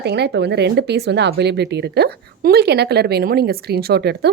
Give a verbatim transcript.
பார்த்தீங்கன்னா இப்போ வந்து ரெண்டு பீஸ் வந்து அவைலபிலிட்டி இருக்குது. உங்களுக்கு என்ன கலர் வேணுமோ நீங்கள் ஸ்க்ரீன்ஷாட் எடுத்து